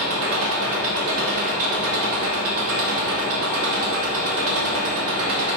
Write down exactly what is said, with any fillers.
(no speech)